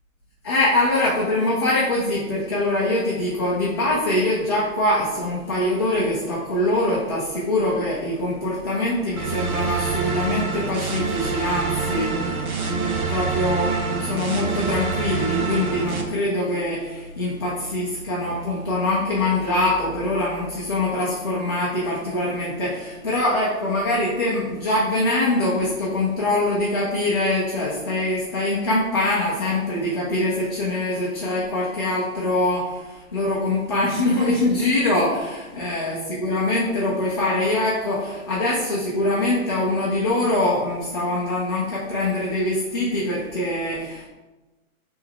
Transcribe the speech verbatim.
Eh, allora potremmo fare così perché allora io ti dico di base io già qua sono un paio d'ore che sto con loro e ti assicuro che i comportamenti mi sembrano assolutamente pacifici, anzi mm, proprio sono molto tranquilli, quindi non credo che impazziscano, appunto hanno anche mangiato, per ora non si sono trasformati particolarmente, però ecco magari te già venendo questo controllo di capire, cioè stai, stai in campana sempre di capire se ce n'è, se c'è qualche altro loro compagno in giro, eh, sicuramente lo puoi fare. Io ecco, adesso sicuramente a uno di loro mm, stavo andando anche a prendere dei vestiti perché